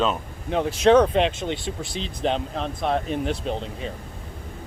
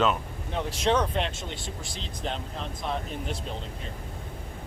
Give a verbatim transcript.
don't. No, the sheriff actually supersedes them on in this building here.